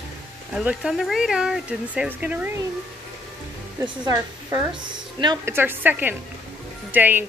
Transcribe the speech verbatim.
I looked on the radar. It didn't say it was going to rain. This is our first, nope, it's our second day in